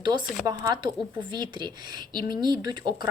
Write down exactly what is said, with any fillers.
досить багато у повітрі, і мені йдуть окраси.